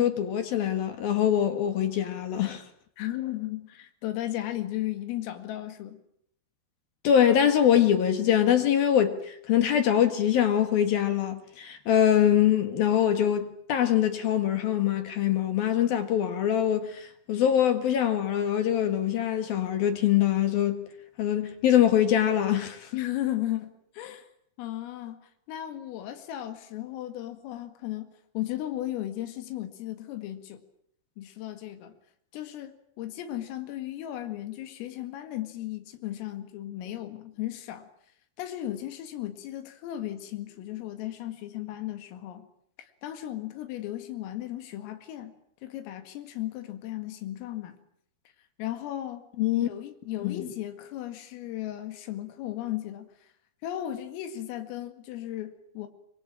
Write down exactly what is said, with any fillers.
都躲起来了，然后我我回家了。躲在家里就是一定找不到是吧？对，但是我以为是这样，但是因为我可能太着急想要回家了，嗯，然后我就大声的敲门喊我妈开门，我妈说你咋不玩儿了？我我说我不想玩儿了，然后这个楼下小孩儿就听到，他说他说你怎么回家了？啊，那我小时候的话，可能我觉得我有一件事情我记得特别久。你说到这个，就是我基本上对于幼儿园就学前班的记忆基本上就没有嘛，很少。但是有件事情我记得特别清楚，就是我在上学前班的时候，当时我们特别流行玩那种雪花片，就可以把它拼成各种各样的形状嘛。然后嗯有一有一嗯，节课是什么课我忘记了，然后我就一直在跟就是我